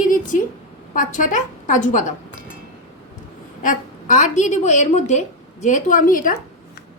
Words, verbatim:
দিয়ে দিচ্ছি পাঁচ ছয়টা কাজু বাদাম। আর দিয়ে দেবো এর মধ্যে, যেহেতু আমি এটা